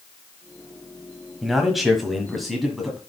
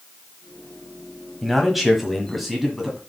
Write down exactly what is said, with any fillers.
He nodded cheerfully and proceeded with a